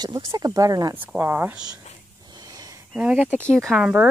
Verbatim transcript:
It looks like a butternut squash. And then we got the cucumber.